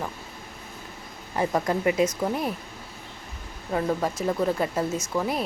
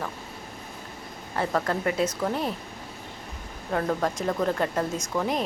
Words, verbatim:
అది పక్కన పెట్టేసుకొని రెండు బచ్చల కూర కట్టలు తీసుకొని